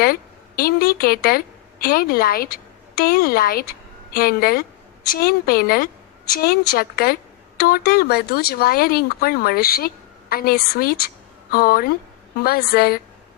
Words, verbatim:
indicator, headlight, tail light, handle, chain panel, chain ચક્કર, total બધું જ વાયરિંગ પણ મળશે અને સ્વિચ, હોર્ન, બઝર,